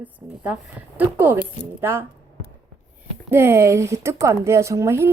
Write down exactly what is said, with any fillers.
뜯고 오겠습니다. 네, 이렇게 뜯고 안 돼요. 정말 힘